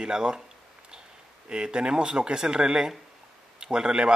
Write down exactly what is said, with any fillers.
ventilador. Eh, tenemos lo que es el relé o el relevador.